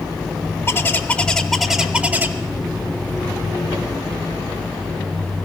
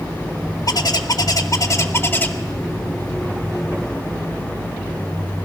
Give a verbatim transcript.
(no speech)